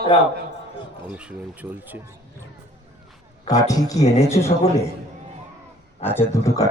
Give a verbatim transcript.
অনুশীলন চলছে। কাঠি কি এনেছো সকলে? আচ্ছা, দুটো